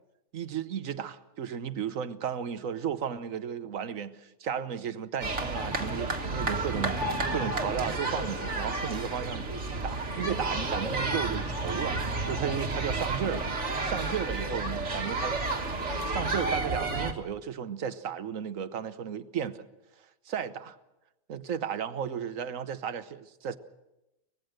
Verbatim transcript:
一直一直打，就是你比如说你刚刚我跟你说肉放在那个这个碗里边，加入那些什么蛋清啊，什么那种各种各种调料都放进去，然后顺着一个方向打，越打你感觉那个肉就稠了，就它因为它就要上劲儿了，上劲儿了以后呢，感觉它上劲儿大概两分钟左右，这时候你再撒入的那个刚才说那个淀粉，再打，那再打，然后就是然后再撒点再